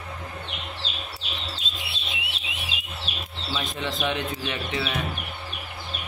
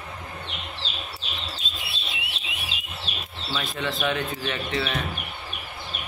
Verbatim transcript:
माशाल्लाह सारी चीज़ें एक्टिव हैं।